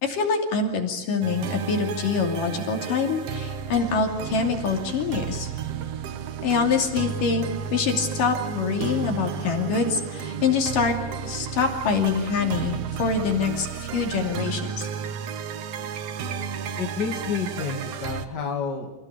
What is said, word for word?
I feel like I'm consuming a bit of geological time and alchemical genius. I honestly think we should stop worrying about canned goods and just start stockpiling honey for the next few generations. It makes me think about how